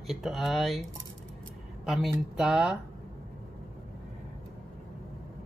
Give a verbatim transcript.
Ito ay paminta,